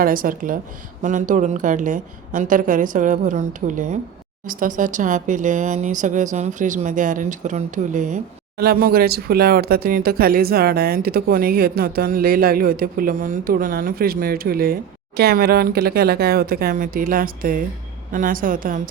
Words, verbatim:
काढायसारखं म्हणून तोडून काढले आणि तरकारी सगळं भरून ठेवले. मस्त असा चहा पिले आणि सगळेजण फ्रीजमध्ये अरेंज करून ठेवले. मला मोगऱ्याची फुलं आवडतात आणि इथं खाली झाड आहे आणि तिथं कोणी घेत नव्हतं आणि लई लागली होते फुलं म्हणून तोडून आणून फ्रीजमध्ये ठेवले. कॅमेरा ऑन केलं त्याला काय होतं काय माहिती लाजतंय आणि असा होता आमचा